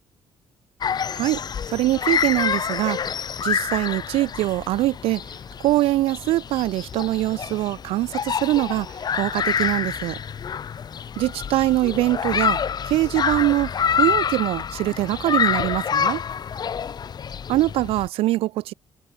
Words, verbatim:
はい、それについてなんですが、実際に地域を歩いて公園やスーパーで人の様子を観察するのが効果的なんです。自治体のイベントや掲示板の雰囲気も知る手がかりになりますよ。あなたが住み心地